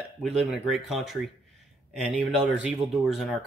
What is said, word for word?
We live in a great country, and even though there's evildoers in our